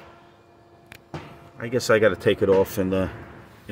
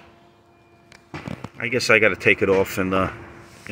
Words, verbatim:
I guess I got to take it off and uh,